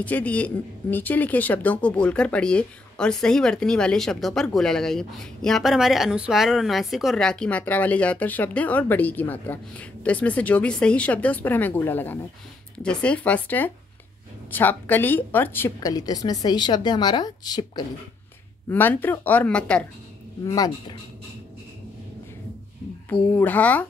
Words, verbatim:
नीचे दिए नीचे लिखे शब्दों को बोलकर पढ़िए और सही वर्तनी वाले शब्दों पर गोला लगाइए। यहाँ पर हमारे अनुस्वार और अनुनासिक और रा की मात्रा वाले ज़्यादातर शब्द हैं और बड़ी की मात्रा, तो इसमें से जो भी सही शब्द है उस पर हमें गोला लगाना है। जैसे फर्स्ट है छापकली और छिपकली, तो इसमें सही शब्द है हमारा छिपकली। मंत्र और मतर, मंत्र। बूढ़ा